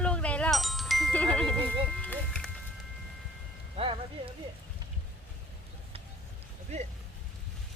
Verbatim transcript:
ลูกได้แล้วมามาพี่มาพี่มาพี่